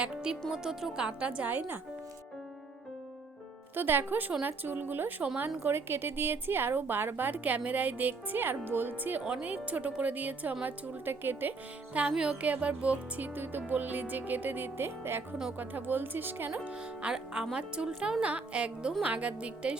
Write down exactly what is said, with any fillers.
এক টিপ মতো তো কাটা যায় না। তো দেখো সোনার চুলগুলো সমান করে কেটে দিয়েছি, আর ও বারবার ক্যামেরায় দেখছে আর বলছে অনেক ছোট করে দিয়েছো আমার চুলটা কেটে। তা আমি ওকে আবার বকছি, তুই তো বললি যে কেটে দিতে, এখন ও কথা বলছিস কেন? আর আমার চুলটাও না একদম আগার দিকটাই